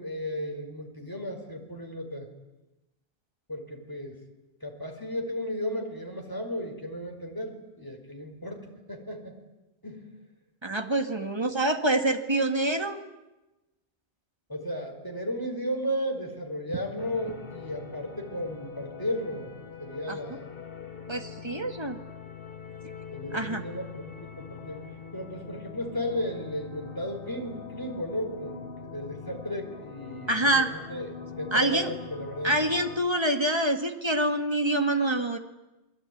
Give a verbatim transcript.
eh, multidiomas, ser políglota, porque pues capaz si yo tengo un idioma que yo no más hablo y que me va a entender, y a qué le importa. Ah, pues uno no sabe, puede ser pionero. O sea, tener un idioma, desarrollarlo y aparte compartirlo, sería Ajá. la... Pues sí, o sea. Ajá. Pero pues por ejemplo está el, el mentado Klingon, ¿no? Del de Star Trek y... Ajá. Alguien, alguien tuvo la idea de decir que era un idioma nuevo.